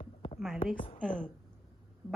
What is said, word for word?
หมายเลขเออ